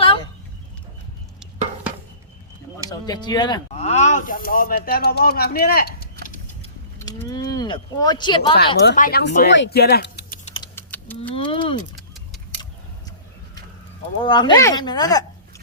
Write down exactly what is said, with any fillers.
không? Con sầu chết chia nè. Wow, chọn lò mày tên vào bông làm đi đấy. Ôi triệt bông này, bài đang xuôi. Chia đây. Bông làm đi.